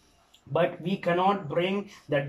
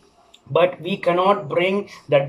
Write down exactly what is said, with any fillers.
but we cannot bring the